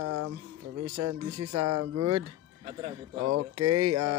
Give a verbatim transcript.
Um, provision, this is uh, good. Okay. Uh,